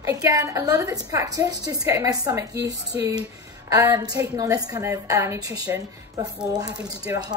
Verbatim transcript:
Again, a lot of it's practice, just getting my stomach used to um, taking on this kind of uh, nutrition before having to do a hard